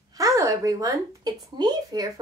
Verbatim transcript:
Hello everyone, it's Neve here